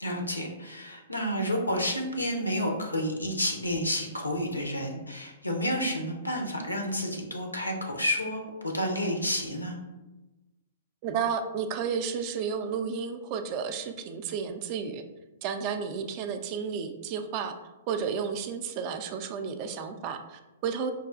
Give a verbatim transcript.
了解。那如果身边没有可以一起练习口语的人，有没有什么办法让自己多开口说，不断练习呢？有的，你可以试试用录音或者视频自言自语，讲讲你一天的经历、计划，或者用新词来说说你的想法。回头